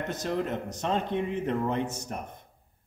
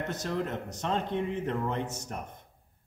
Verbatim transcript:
Episode of Masonic Unity, The Right Stuff.